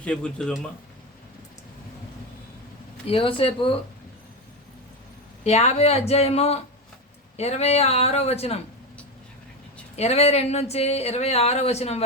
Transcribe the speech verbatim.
సేపు కూర్చోదమ్మా. యోసేపు యాభై అధ్యాయము ఇరవై ఆరో వచనం, ఇరవై రెండు నుంచి ఇరవై ఆరో వచనం